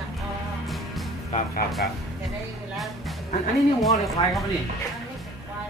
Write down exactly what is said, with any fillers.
ครับครับครับจะได้เวลาอันนี้นี่วัวหรือควายครับนี่